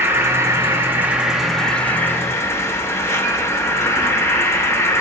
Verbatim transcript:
(no speech)